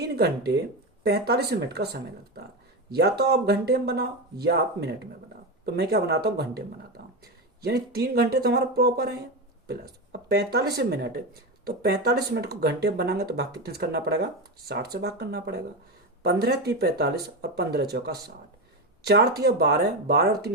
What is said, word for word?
तीन घंटे पैंतालीस मिनट का समय लगता है। या तो आप घंटे में बनाओ या आप मिनट में बनाओ। तो मैं क्या बनाता हूँ, घंटे में बनाता हूँ। यानी तीन घंटे तो हमारा प्रॉपर है प्लस अब पैंतालीस मिनट, तो पैंतालीस मिनट को घंटे में बनाएंगे तो भाग कितने से करना पड़ेगा, साठ से भाग करना पड़ेगा। पंद्रह तीन पैंतालीस और पंद्रह चौका साठ, चार तीन बारह, बारह और तीन